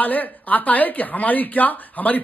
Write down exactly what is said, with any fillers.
आता है कि हमारी क्या हमारी